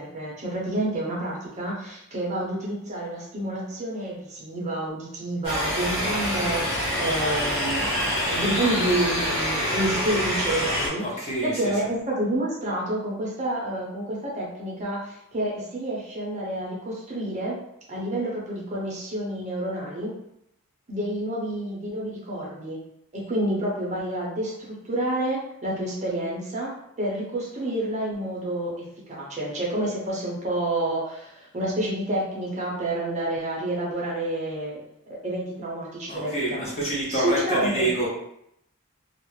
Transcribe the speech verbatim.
R, cioè praticamente è una pratica che va ad utilizzare la stimolazione visiva, uditiva, delle zone, ehm, dei bulbi emisferi cerebrali, Ok, sì, perché è sì. stato dimostrato con questa, eh, con questa tecnica che si riesce ad andare a ricostruire a livello proprio di connessioni neuronali dei nuovi, dei nuovi ricordi e quindi proprio vai a destrutturare la tua esperienza per ricostruirla in modo efficace, cioè come se fosse un po' una specie di tecnica per andare a rielaborare eh, eventi traumatici della Ok, una vita. specie di torretta di Sinceramente Lego.